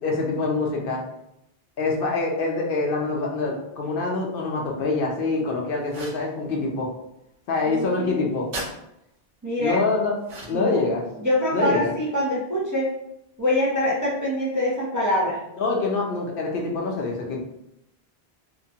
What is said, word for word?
ese tipo de música es, ma- es, es de- eh, la mono- no, como una ono- onomatopeya así coloquial que se usa es un kitipo. O sea, ahí solo el kitipo. Mira, No, no, no llegas. yo creo que No ahora llegas. sí, cuando escuche, voy a estar, estar pendiente de esas palabras. No, que no, nunca, el kitipo no se dice. Que,